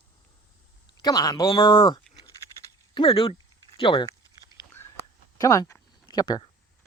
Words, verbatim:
Come on, Boomer. Come here, dude. Get over here. Come on. Get up here.